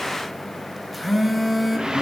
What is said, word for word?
(no speech)